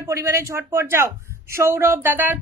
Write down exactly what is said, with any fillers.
পরিবারে ঝটপট যাও। সৌরভ দাদার